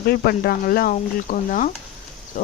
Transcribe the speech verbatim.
Struggle பண்ணுறாங்கல்ல அவங்களுக்கும் தான். So